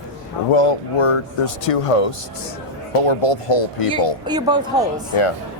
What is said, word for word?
Well, we're there's two hosts, but we're both whole people. You're, you're both holes. Yeah.